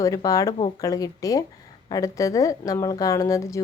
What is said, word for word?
ഒരുപാട് പൂക്കൾ കിട്ടി. അടുത്തത് നമ്മൾ കാണുന്നത്